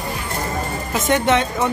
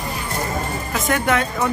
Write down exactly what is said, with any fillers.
Kasi dahil on